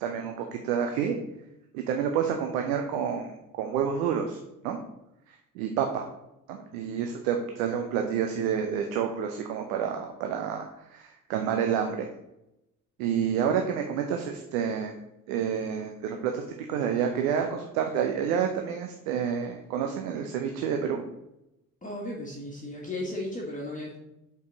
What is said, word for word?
también un poquito de ají, y también lo puedes acompañar con, con huevos duros, ¿no? Y papa, ¿no? Y eso te, te hace un platillo así de, de choclo, así como para, para calmar el hambre. Y ahora que me comentas este, eh, de los platos típicos de allá, quería consultarte, allá también este, ¿conocen el ceviche de Perú? Obvio que sí, sí. Aquí hay ceviche, pero no,